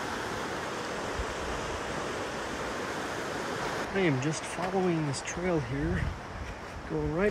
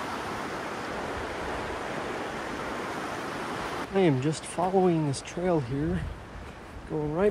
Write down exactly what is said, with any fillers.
I am just following this trail here, going right